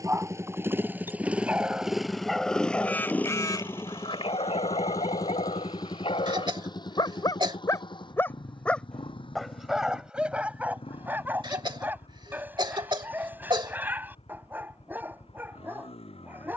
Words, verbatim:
(no speech)